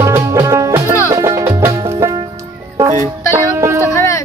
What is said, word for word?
No. Dale,